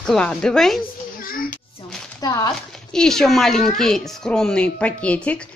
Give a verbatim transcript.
Вкладываем. Все. Так. И еще маленький скромный пакетик.